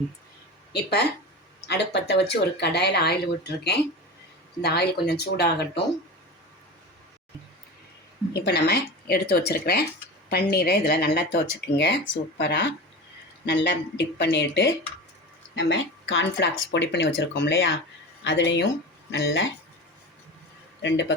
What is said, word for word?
இப்போ அடுப்பத்தை வச்சு ஒரு கடாயில் ஆயில் விட்டுருக்கேன். இந்த ஆயில் கொஞ்சம் சூடாகட்டும். இப்போ நம்ம எடுத்து வச்சுருக்கிற பன்னீரை இதில் நல்லா துவச்சிக்குங்க. சூப்பராக நல்லா டிப் பண்ணிவிட்டு நம்ம கார்ன்ஃப்ளாக்ஸ் பொடி பண்ணி வச்சுருக்கோம் இல்லையா, அதுலேயும் நல்லா ரெண்டு பக்கம்